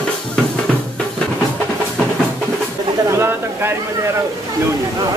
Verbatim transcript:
तुला आता कारमध्ये घेऊन ये.